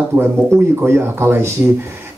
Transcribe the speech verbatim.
tuai mo ui ko ia kalaisi